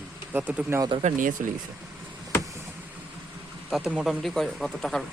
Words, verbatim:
যতটুকু নেওয়া দরকার নিয়ে চলে গেছে। তাতে মোটামুটি কত টাকার